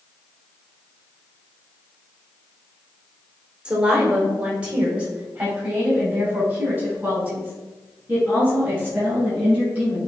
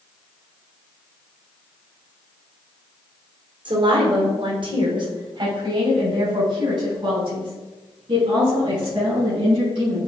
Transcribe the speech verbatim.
Saliva, like tears, had creative and therefore curative qualities. It also expelled and injured demons.